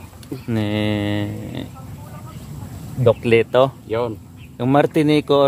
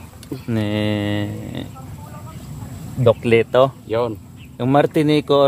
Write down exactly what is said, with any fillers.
ni Dokleto. Yon. Yung Martinico